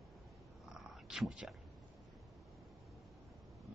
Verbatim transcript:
あ、気持ち悪い。